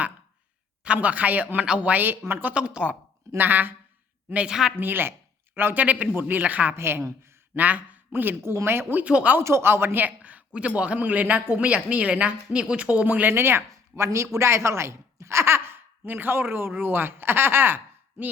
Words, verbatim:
ทำกับใครมันเอาไว้มันก็ต้องตอบนะคะในชาตินี้แหละเราจะได้เป็นบุตรมีราคาแพงนะมึงเห็นกูไหมอุ้ยโชคเอาโชคเอาวันนี้กูจะบอกให้มึงเลยนะกูไม่อยากนี่เลยนะนี่กูโชว์มึงเลยนะเนี่ยวันนี้กูได้เท่าไหร่ เงินเข้ารัวๆนี่